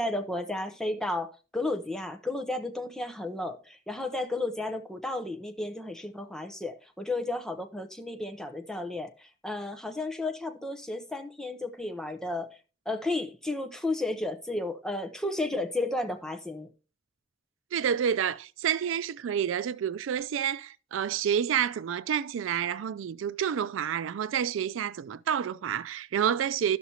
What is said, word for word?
的国家飞到格鲁吉亚，格鲁吉亚的冬天很冷，然后在格鲁吉亚的古道里那边就很适合滑雪，我周围就有好多朋友去那边找的教练，嗯，好像说差不多学三天就可以玩的，呃，可以进入初学者自由，呃，初学者阶段的滑行。对的，对的，三天是可以的。就比如说先呃学一下怎么站起来，然后你就正着滑，然后再学一下怎么倒着滑，然后再学